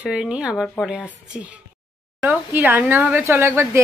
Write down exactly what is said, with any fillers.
ছয় নি আবার পরে আসছি। কি রান্না হবে চলো একবার